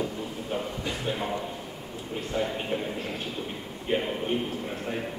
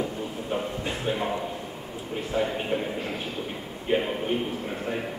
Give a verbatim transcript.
da spremamo uspori sajt, nikad ne kažem da će to biti jedno toliko usporan sajt.